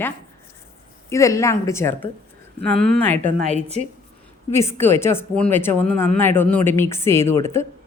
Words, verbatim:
ഇതെല്ലാം കൂടി ചേർത്ത് നന്നായിട്ടൊന്ന് അരിച്ച് വിസ്ക് വെച്ചോ സ്പൂൺ വെച്ചോ ഒന്ന് നന്നായിട്ട് ഒന്നുകൂടി മിക്സ് ചെയ്ത് കൊടുത്ത്